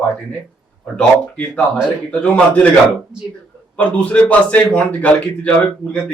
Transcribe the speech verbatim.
Party ਨੇ adopt ਕੀਤਾ, hire ਕੀਤਾ, ਜੋ ਮਰਜ਼ੀ ਲਗਾ ਲਓ ਜੀ। ਬਿਲਕੁਲ। ਪਰ ਦੂਸਰੇ ਪਾਸੇ ਹੁਣ ਗੱਲ ਕੀਤੀ ਜਾਵੇ ਪੂਰੀਆਂ